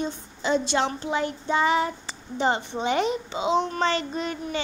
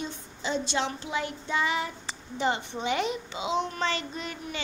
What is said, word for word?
You uh, jump like that, the flip, oh my goodness.